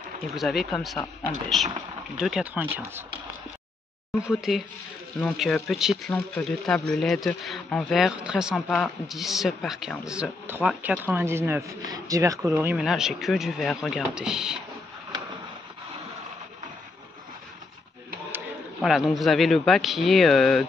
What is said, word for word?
Et vous avez comme ça en beige, deux quatre-vingt-quinze. Nouveauté, donc euh, petite lampe de table L E D en verre, très sympa, dix par quinze, trois quatre-vingt-dix-neuf. Divers coloris, mais là j'ai que du vert, regardez. Voilà, donc vous avez le bas qui est euh,